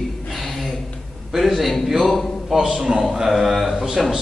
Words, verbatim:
Eh, per esempio possono, eh, possiamo